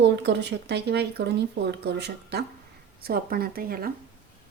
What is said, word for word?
Fold करू शकता किंवा इकडूनही फोल्ड करू शकता. सो आपण आता ह्याला